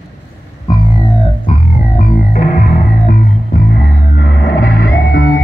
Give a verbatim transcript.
(no speech)